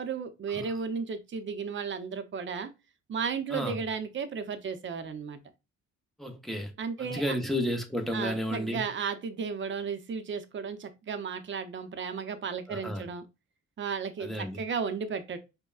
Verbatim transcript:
ఎవరు వేరే ఊరు నుంచి వచ్చి దిగిన వాళ్ళందరూ కూడా మా ఇంట్లో ఆ! దిగడానికే ప్రిఫర్ చేసేవారనమాట. ఓకే. అంటే మంచిగా ఆహ్, రిసీవ్ చేసుకోవటం ఆ! గానివ్వండి. చక్కగా ఆతిథ్యం ఇవ్వడం, రిసీవ్ చేసుకోవడం, చక్కగా మాట్లాడడం, ప్రేమగా ఆహా! పలకరించడం, వాళ్ళకి అదే అండి. చక్కగా వండి పెట్టడం.